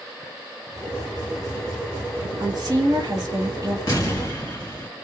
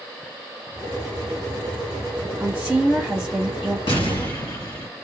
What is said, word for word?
I'll see your husband, Joachim.